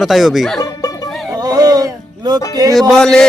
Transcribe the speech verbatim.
tayo, Bi? Look, bole